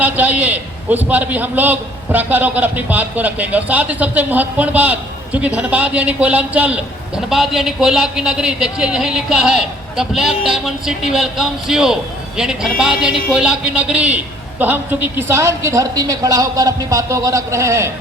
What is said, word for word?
चाहिए, उस पर भी हम लोग प्रखर होकर अपनी बात को रखेंगे। और साथ ही सबसे महत्वपूर्ण बात, चूंकि धनबाद यानी कोयलांचल, धनबाद यानी कोयला की नगरी, देखिए यही लिखा है the black diamond city welcomes you, यानी धनबाद यानी कोयला की नगरी। तो हम चूंकि किसान की धरती में खड़ा होकर अपनी बातों को रख रहे हैं।